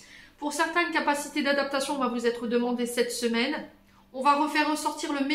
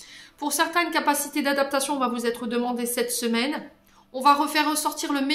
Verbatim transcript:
Pour certaines capacités d'adaptation, on va vous être demandé cette semaine. On va refaire ressortir le